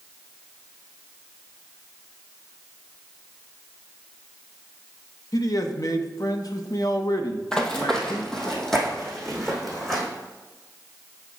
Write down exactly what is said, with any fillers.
Kitty has made friends with me already.